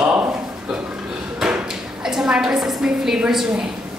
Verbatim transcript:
अच्छा हमारे पास इसमें फ्लेवर्स जो हैं